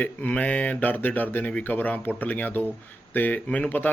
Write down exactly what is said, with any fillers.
ਮੈਂ ਡਰਦੇ ਡਰਦੇ ਨੇ ਵੀ ਕਬਰਾਂ ਪੁੱਟ ਲਈਆਂ ਦੋ, ਤੇ ਮੈਨੂੰ ਪਤਾ